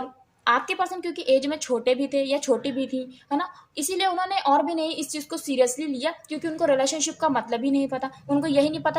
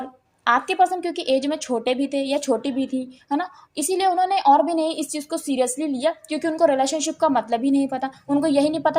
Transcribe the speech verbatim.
आपके पर्सन क्योंकि एज में छोटे भी थे या छोटी भी थी, है ना, इसीलिए उन्होंने और भी नहीं इस चीज़ को सीरियसली लिया, क्योंकि उनको रिलेशनशिप का मतलब ही नहीं पता, उनको यही नहीं पता